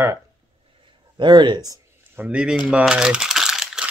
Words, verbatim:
All right, there it is. I'm leaving my